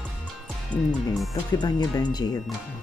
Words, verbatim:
Nie, to chyba nie będzie jednak.